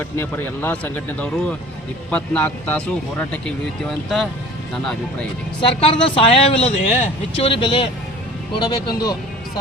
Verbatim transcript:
ಸಂಘಟನೆ ಪರ ಎಲ್ಲ ಸಂಘಟನೆದವರು ಇಪ್ಪತ್ನಾಲ್ಕು ತಾಸು ಹೋರಾಟಕ್ಕೆ ಇಳಿಯುತ್ತೇವೆ ಅಂತ ನನ್ನ ಅಭಿಪ್ರಾಯ ಇದೆ. ಸರ್ಕಾರದ ಸಹಾಯವಿಲ್ಲದೆ ಹೆಚ್ಚುವರಿ ಬೆಲೆ ಕೊಡಬೇಕೆಂದು